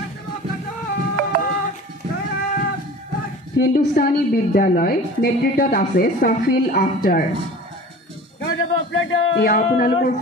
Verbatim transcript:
হিন্দুস্তানী বিদ্যালয় নেতৃত্বত আছে সফিল আখতাৰ।